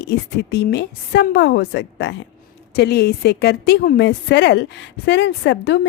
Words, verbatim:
स्थिति में संभव हो सकता है। चलिए इसे करती हूँ मैं सरल सरल शब्दों में